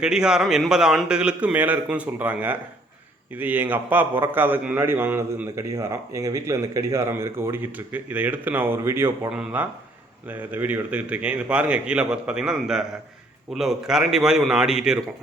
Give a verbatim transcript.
கடிகாரம் எண்பது ஆண்டுகளுக்கு மேலே இருக்குன்னு சொல்கிறாங்க. இது எங்கள் அப்பா பிறக்காததுக்கு முன்னாடி வாங்கினது இந்த கடிகாரம். எங்கள் வீட்டில் இந்த கடிகாரம் இருக்குது, ஓடிக்கிட்டு இருக்கு. இதை எடுத்து நான் ஒரு வீடியோ போடணும் தான் இந்த வீடியோ எடுத்துக்கிட்டு இருக்கேன். இது பாருங்கள், கீழே பார்த்து பார்த்தீங்கன்னா இந்த உள்ள கரண்டி மாதிரி ஒன்று ஆடிக்கிட்டே இருக்கும்.